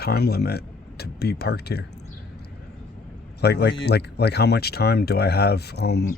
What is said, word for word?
time limit to be parked here? Like, like, you, like, like, how much time do I have um,